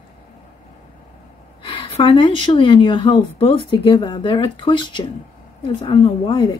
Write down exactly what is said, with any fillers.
Financially and your health, both together, they're at question. I don't know why they're